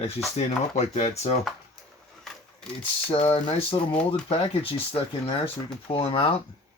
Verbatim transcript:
actually stand them up like that. So it's a nice little molded package he's stuck in there, so we can pull him out.